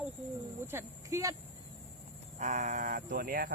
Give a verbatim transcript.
โอ้โหฉันเครียดอ่าตัวเนี้ยครับ